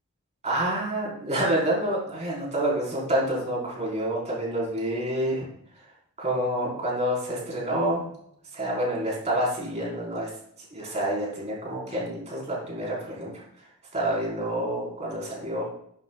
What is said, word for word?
Ah, la verdad no, no había notado que son tantos, ¿no? Como yo también los vi como cuando se estrenó. O sea, bueno, le estaba siguiendo, ¿no? Es, o sea, ya tenía como que añitos la primera, por ejemplo. Estaba viendo cuando salió.